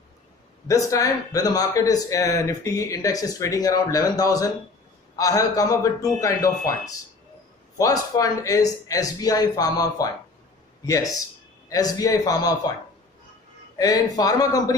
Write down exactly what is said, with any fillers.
This time when the market is uh, Nifty index is trading around eleven thousand, I have come up with two kind of funds. First fund is S B I Pharma Fund. Yes, S B I Pharma Fund. In pharma company